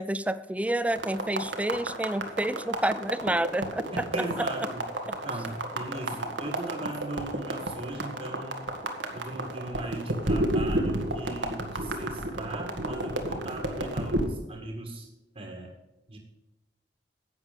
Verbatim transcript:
sexta-feira, quem fez, fez, quem não fez, não faz mais nada. Exato. Ah, isso. Eu estou trabalhando no home office hoje, então eu não tenho mais de trabalho e de sexta, mas eu vou tentar convidar os amigos é, de